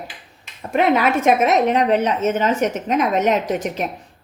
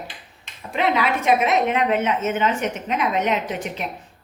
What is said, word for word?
அப்புறம் நாட்டு சக்கரை இல்லைனா வெல்லம் எதுனாலும் சேர்த்துக்கங்க. நான் வெல்லம் எடுத்து வச்சுருக்கேன்.